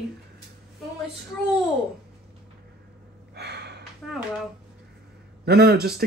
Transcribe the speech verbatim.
Oh, my straw. Oh, well. No, no, no, just stick